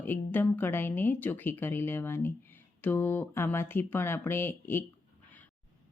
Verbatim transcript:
એકદમ કઢાઈને ચોખ્ખી કરી લેવાની। તો આમાંથી પણ આપણે એક